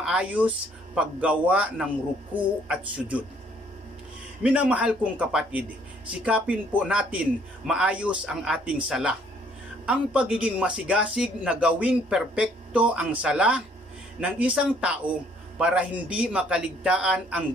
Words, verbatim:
ayos paggawa ng ruku at sujud. Minamahal kong kapatid, sikapin po natin maayos ang ating sala. Ang pagiging masigasig na gawing perpekto ang sala ng isang tao para hindi makaligtaan ang